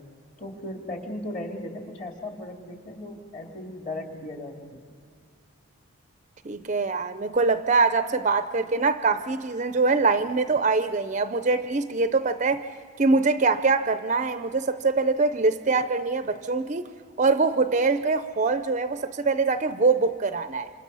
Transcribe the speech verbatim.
तो फिर पैकिंग तो रह नहीं देते, कुछ ऐसा प्रोडक्ट देखते हैं जो ऐसे ही डायरेक्ट दिया जा सके। ठीक है यार, मेरे को लगता है आज आपसे बात करके ना काफ़ी चीज़ें जो है लाइन में तो आ ही गई हैं। अब मुझे एटलीस्ट ये तो पता है कि मुझे क्या क्या करना है। मुझे सबसे पहले तो एक लिस्ट तैयार करनी है बच्चों की, और वो होटल के हॉल जो है वो सबसे पहले जाके वो बुक कराना है।